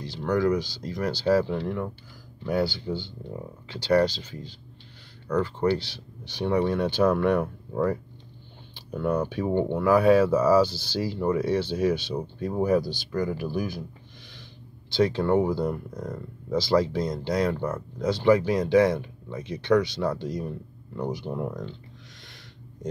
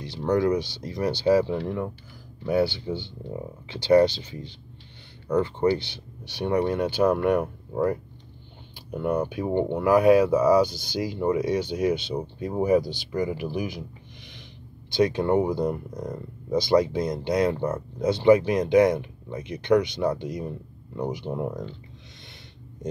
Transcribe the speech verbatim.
these murderous events happening, you know, massacres, uh, catastrophes, earthquakes. It seems like we're in that time now, right? And uh, people will not have the eyes to see nor the ears to hear. So people will have the spirit of delusion taking over them, and that's like being damned by. That's like being damned, like you're cursed not to even know what's going on. And